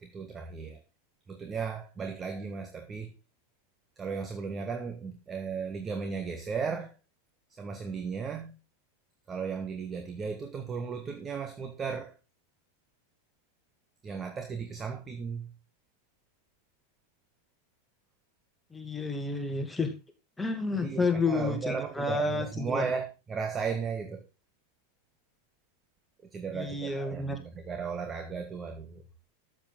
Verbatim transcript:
itu terakhir. Lututnya balik lagi Mas, tapi kalau yang sebelumnya kan eh, ligamennya geser sama sendinya. Kalau yang di Liga tiga itu tempurung lututnya Mas muter, yang atas jadi ke samping. Iya iya iya. Aduh, cedera semua ya ngerasainnya gitu. Cedera iya, juga gara-gara olahraga tuh, aduh.